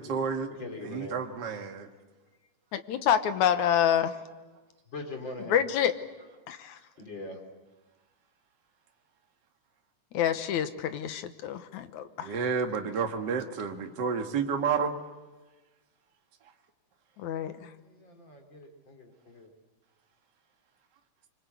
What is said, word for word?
Toya, he, oh man. You talking about uh Bridget Monahan. Bridget? Yeah. Yeah, she is pretty as shit though. I ain't gonna lie. Yeah, but to go from that to Victoria's Secret model. Right.